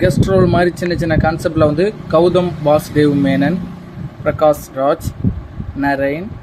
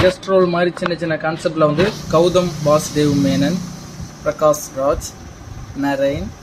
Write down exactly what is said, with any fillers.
guest role மாதிரி சின்ன சின்ன கான்செப்டில் வந்து கௌதம் வாசுதேவ் மேனன், பிரகாஷ் ராஜ், நரேன்,